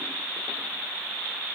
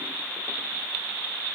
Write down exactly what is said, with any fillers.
(no speech)